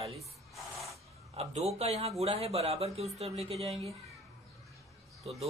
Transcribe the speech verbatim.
चालीस। अब दो का यहाँ गुणा है, बराबर के उस तरफ लेके जाएंगे तो दो